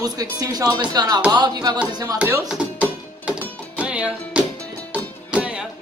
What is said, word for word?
Música que se me chamar pra esse carnaval, o que vai acontecer, Matheus? Venha.